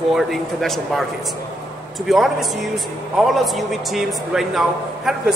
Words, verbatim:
for the international markets. To be honest with you, all of the U V teams right now, one hundred percent